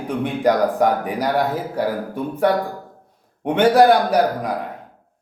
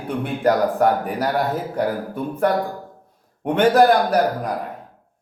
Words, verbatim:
तुम्ही त्याला साथ देणार आहे, कारण तुमचाच उमेदवार आमदार होणार आहे.